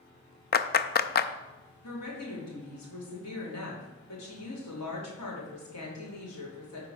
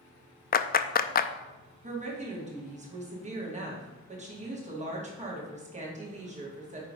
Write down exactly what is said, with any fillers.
Her regular duties were severe enough, but she used a large part of her scanty leisure for such